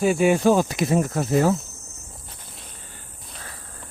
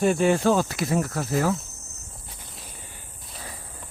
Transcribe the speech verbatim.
에 대해서 어떻게 생각하세요?